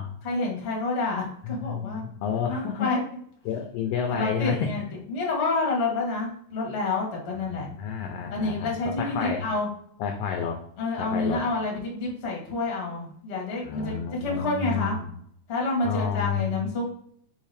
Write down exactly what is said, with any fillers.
ใครเห็นใครก็ด่าก็บอกว่าอ๋อมากไปเยอะกินเยอะไปเราใช่ติดไหมเนี่ยติดนี่เราก็เราลดแล้วนะลดแล้วแต่ก็นั่นแหละอ่าอันนี้เราใช้ก็ชีวิตค่อยดิบเอาๆค่อยๆลดเออเอาเนื้อค่อยๆลดเอาอะไรไปดิบๆใส่ถ้วยเอาอย่าได้อืมันจะจะเข้มข้นไงคะมถ้าเรามาเจือจางในน้ำซุป